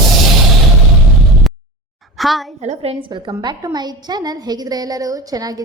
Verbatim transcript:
Hi hello friends, welcome back to my channel. ಹೇಗಿದ್ರೆ ಎಲ್ಲರೂ ಚೆನ್ನಾಗಿ